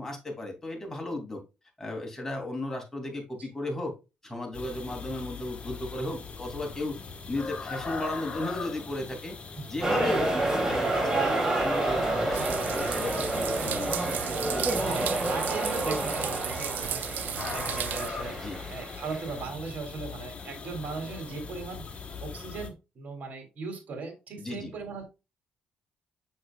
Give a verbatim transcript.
আসতে পারে। তো এটা ভালো উদ্যোগ। আ সেটা অন্য রাষ্ট্র থেকে কপি করে হোক, সমাজ যোগাযোগ মাধ্যমের মধ্যে উদ্বুদ্ধ করে হোক অথবা কেউ নিজের ফ্যাশন বাড়ানোর জন্যও যদি করে থাকে, যেভাবেই হোক ইনফরমেশনটা ছড়িয়ে জি। বাংলাদেশে আসলে মানে একজন মানুষের যে পরিমাণ অক্সিজেন ন মানে ইউজ করে ঠিক জি, সেম জি। পরিমাণ